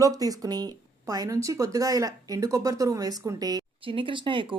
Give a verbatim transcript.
లోకి తీసుకుని పైనుంచి కొద్దిగా ఇలా ఎండు కొబ్బరి తురుము వేసుకుంటే చిన్ని కృష్ణయ్యకు